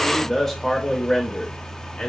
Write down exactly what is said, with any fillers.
thus hardly rendered, and